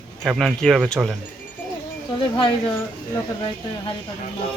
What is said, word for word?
আপনার কীভাবে চলেন? চলে ভাই, লোকের বাড়িতে হাড়ি পাঠান